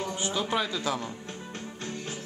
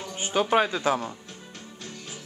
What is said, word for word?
Что правите там?